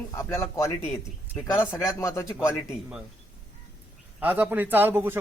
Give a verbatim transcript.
आपल्याला क्वालिटी येते. पिकाला सगळ्यात महत्वाची क्वालिटी. आज आपण ही चाळ बघू शकतो.